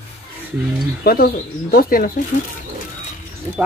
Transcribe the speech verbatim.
Sí. ¿Cuántos? Dos tienes, ¿eh?